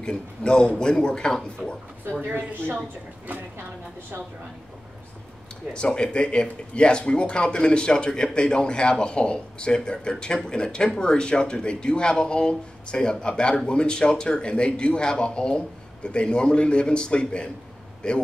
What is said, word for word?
You can know when we're counting for. So if they're at a shelter, you're going to count them at the shelter on April first. Yes. So if they, if yes, we will count them in the shelter if they don't have a home. Say if they're, they're temp in a temporary shelter, they do have a home, say a, a battered women's shelter, and they do have a home that they normally live and sleep in.